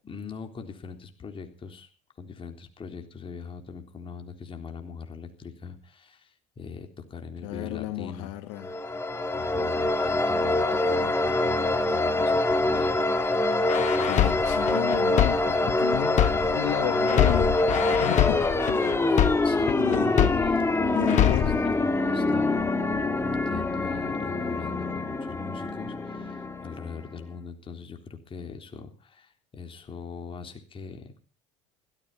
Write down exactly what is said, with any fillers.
No, con diferentes proyectos, con diferentes proyectos he viajado también con una banda que se llama La Mojarra Eléctrica, eh, tocar en el Vive Claro, la Latino. mojarra. Eh, he tocado con Patricio Rey. Sí, mi hermano, pero tú en la banda Sí, con La Mojarra Eléctrica he estado compartiendo y, y vibrando con muchos músicos alrededor del mundo, entonces yo creo que eso, eso hace que,